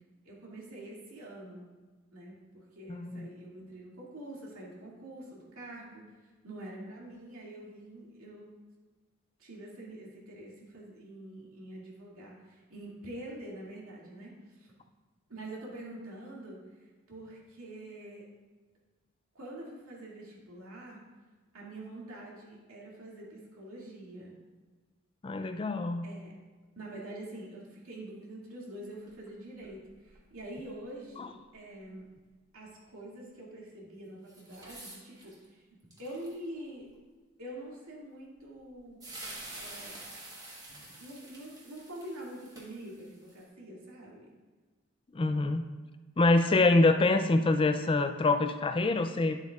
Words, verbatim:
Eu comecei esse ano, né, porque eu saí, eu entrei no concurso, eu saí do concurso, do cargo, não era para mim, aí eu vim, eu tive esse, esse interesse em, fazer, em, em advogar, em empreender, na verdade, né? Mas eu estou perguntando porque quando eu fui fazer vestibular, a minha vontade era fazer psicologia. Ai, legal. É, na verdade, assim, eu fiquei em dúvida entre os dois, eu fui fazer direito. E aí, hoje, é, as coisas que eu percebia na faculdade, tipo, eu me, eu não sei muito, é, não, não, não combinava muito comigo a advocacia, sabe? Uhum. Mas você ainda pensa em fazer essa troca de carreira ou você